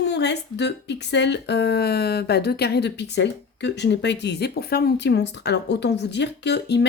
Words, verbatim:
mon reste de pixels, euh, bah, de carrés de pixels que je n'ai pas utilisé pour faire mon petit monstre. Alors autant vous dire qu'il met